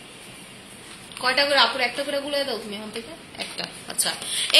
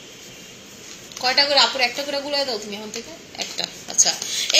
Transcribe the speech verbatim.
কয়টা করে আপুর? একটা করে গুলে দাও তুমি এখন থেকে। একটা, আচ্ছা।